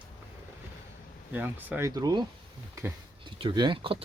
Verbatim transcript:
양 사이드로 이렇게 뒤쪽에 커트